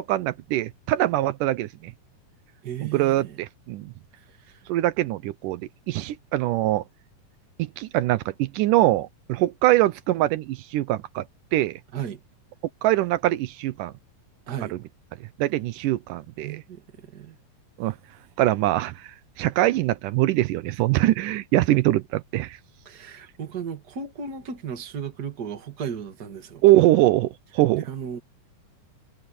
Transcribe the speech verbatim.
わかんなくて、ただ回っただけですね。ぐるーって。うん、それだけの旅行で、一あの行き、あ、なんですか、行きの、北海道着くまでにいっしゅうかんかかって、はい、北海道の中でいっしゅうかんあるみたいで、だいたいにしゅうかんで、うん、だからまあ、社会人になったら無理ですよね、そんな休み取るってなって。僕あの、高校の時の修学旅行が北海道だったんですよ。おおほほほほ。で、あの、